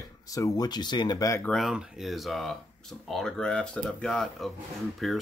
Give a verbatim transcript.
So what you see in the background is uh, some autographs that I've got of Drew Pearson.